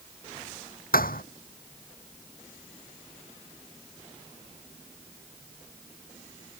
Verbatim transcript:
(no speech)